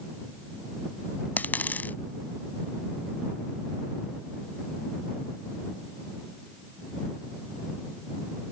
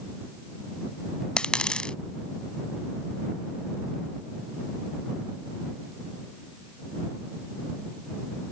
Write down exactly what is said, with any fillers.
(no speech)